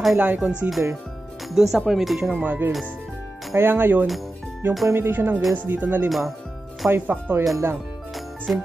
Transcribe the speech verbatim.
kailangan i-consider dun sa permutation ng mga girls. Kaya ngayon, yung permutation ng girls dito na lima, five factorial lang.